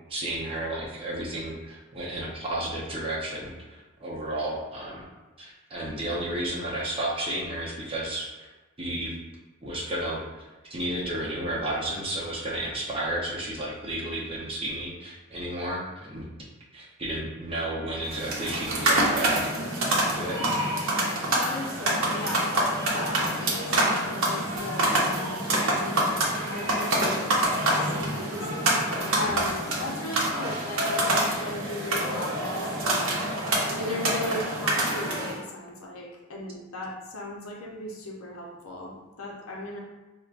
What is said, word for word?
seeing her, like, everything went in a positive direction overall, um, and the only reason that I stopped seeing her is because he was gonna he needed to renew her license, so it was gonna expire, so she, like, legally couldn't see me anymore, and he didn't know when exactly she could get back to it. Sounds like it'd be super helpful. That I'm gonna